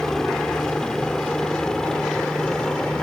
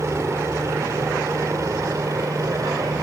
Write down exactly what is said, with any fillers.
(no speech)